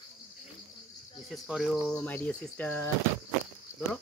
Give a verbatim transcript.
This is for you, my dear sister. Doro.